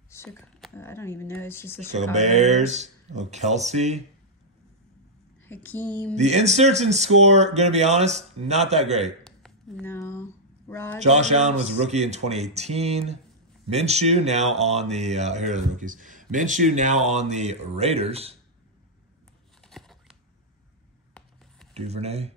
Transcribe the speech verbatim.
Chicago, I don't even know. It's just the Chicago, Chicago Bears. Oh, Kelsey. Hakeem. The inserts in score, gonna be honest, not that great. No. Rodgers. Josh Allen was a rookie in twenty eighteen. Minshew now on the uh, here are the rookies. Minshew now on the Raiders. Duvernay.